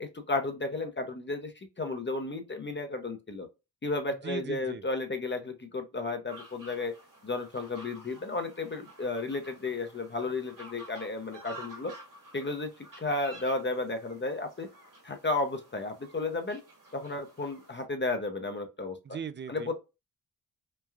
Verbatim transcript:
একটু কার্টুন দেখালেন, কার্টুন যেটা শিক্ষামূলক যেমন মিট মিনা কার্টুন ছিল। কিভাবে জি, আসলে জি, যে জি। টয়লেটে গেলে আসলে কি করতে হয়, তারপর কোন জায়গায় জনসংখ্যা বৃদ্ধি মানে অনেক টাইপের আ রিলেটেড যে আসলে ভালো রিলেটেড যে কানে মানে কার্টুন গুলো সেগুলো যদি শিক্ষা দেওয়া যায় বা দেখানো যায়, আপনি থাকা অবস্থায় আপনি চলে যাবেন, তখন আর ফোন হাতে দেওয়া যাবে না এমন একটা অবস্থা। জি, জি, মানে জি। প্রত